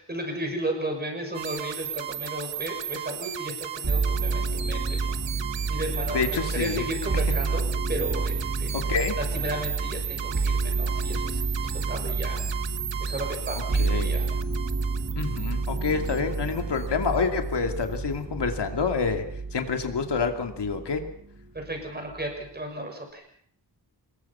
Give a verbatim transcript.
Es lo que te iba a decir, los, los memes son horribles cuando menos ves, ves algo y ya estás teniendo otro meme en tu mente. Mira, hermano, de hecho, me gustaría sí. seguir conversando, pero este, okay. lastimeramente ya tengo que irme, ¿no? Y eso es total, ya es hora de partir okay. ya. Uh-huh. Ok, está bien, no hay ningún problema. Oye, pues tal vez seguimos conversando. Eh, siempre es un gusto hablar contigo, ¿ok? Perfecto, hermano, cuídate, te mando un abrazote.